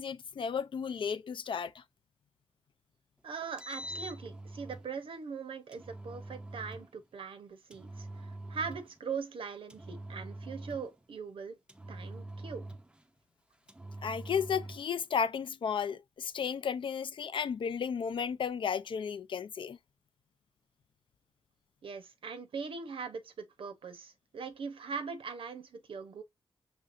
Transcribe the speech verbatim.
it's never too late to start. Uh, absolutely. See, the present moment is the perfect time to plant the seeds. Habits grow silently, and future you will thank you. I guess the key is starting small, staying continuously, and building momentum gradually, we can say. Yes, and pairing habits with purpose. Like if habit aligns with your goal